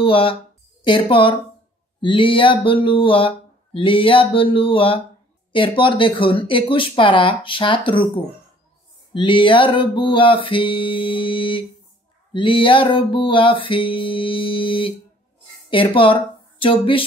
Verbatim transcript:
লিয়াবলুয়া, এরপর লিয়াবলুয়া লিয়াবলুয়া। এরপর দেখুন একুশ পারা সাত রুকু। লিয়ারবুয়া ফি লিয়ারবুয়া ফি। এরপর চব্বিশ